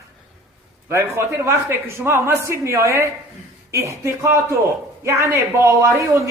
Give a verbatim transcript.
و به خاطر وقتی که شما مسجد میایه احتقاط و یعنی باوری و